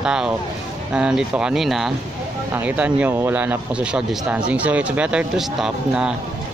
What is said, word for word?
tao na nandito kanina, nakita nyo wala na pong social distancing. So it's better to stop na